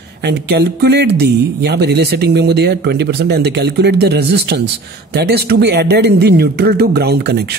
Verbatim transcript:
and calculate the, यहाँ पे relay setting में मुझे दिया twenty percent and they calculate the resistance that is to be added in the neutral to ground connection.